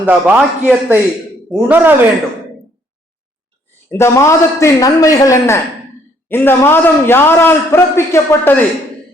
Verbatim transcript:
அந்த பாக்கியத்தை உணர வேண்டும். இந்த மாதத்தின் நன்மைகள் என்ன? இந்த மாதம் யாரால் பிறப்பிக்கப்பட்டது?